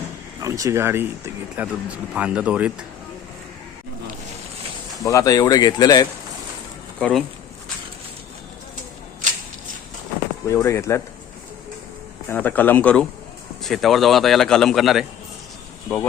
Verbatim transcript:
आमची गाडी इथं घेतल्या तर फांदा दोरीत बघा. आता एवढे घेतलेले आहेत करून, एवढे घेतल्यात त्यांना आता कलम करू. शेतावर जाऊन आता याला कलम करणार आहे. बघू